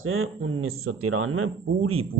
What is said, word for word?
से उन्नीस सौ तिरानवे पूरी